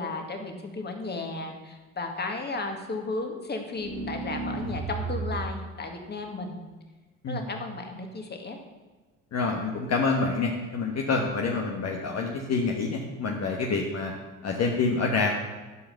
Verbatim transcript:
là trải nghiệm xem phim ở nhà và cái, a, xu hướng xem phim tại rạp ở nhà trong tương lai tại Việt Nam mình. Rất là Ừm. cảm ơn bạn đã chia sẻ. Rồi, mình cũng cảm ơn bạn nè, cho mình cái cơ hội để mà mình bày tỏ những cái suy nghĩ nè, của mình về cái việc mà, à, xem phim ở rạp.